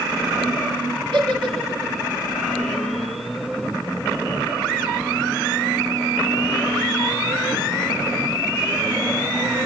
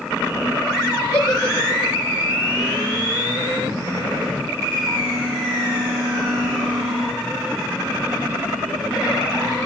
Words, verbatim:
(no speech)